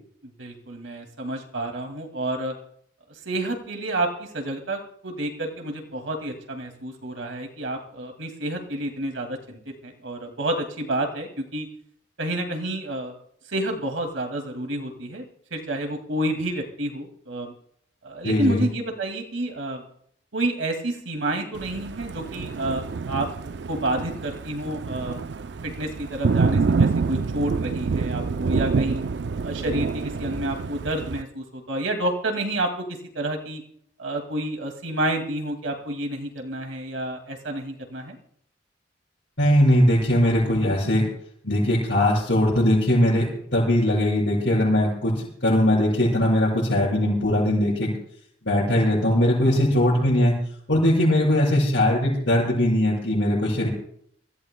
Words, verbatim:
बिल्कुल, मैं समझ पा रहा हूँ और अ, सेहत के लिए आपकी सजगता को देख कर के मुझे बहुत ही अच्छा महसूस हो रहा है कि आप अ, अपनी सेहत के लिए इतने ज़्यादा चिंतित हैं और बहुत अच्छी बात है क्योंकि कहीं न कहीं अ, सेहत बहुत ज़्यादा ज़रूरी होती है, फिर चाहे वो कोई भी व्यक्ति हो। अ अ, जी, लेकिन मुझे जी। ये बताइए कि अ, कोई ऐसी सीमाएँ तो नहीं हैं जो कि अ, आपको बाधित करती हों अ, फ़िटनेस की तरफ जाने से? जैसे कोई चोट रही है आपको या कहीं अ, शरीर के किसी अंग में आपको दर्द महसूस होता हो या डॉक्टर ने ही आपको किसी तरह की अ, कोई अ, सीमाएँ दी हों कि आपको ये नहीं करना है या ऐसा नहीं करना है? नहीं, नहीं देखिए मेरे कोई ऐसे देखिए ख़ास चोट तो देखिए मेरे तभी लगेगी देखिए अगर मैं कुछ करूँ मैं देखिए इतना मेरा कुछ है भी नहीं, पूरा दिन देखिए बैठा ही रहता हूँ। मेरे को ऐसी चोट भी नहीं है और देखिए मेरे को ऐसे शारीरिक दर्द भी नहीं है कि मेरे को शरी